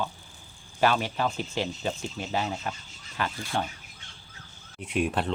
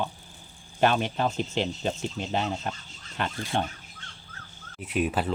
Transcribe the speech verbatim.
เก้าเมตรเก้าสิบเซนเกือบสิบเมตรได้นะครับขาดนิดหน่อยนี่คือพัดลม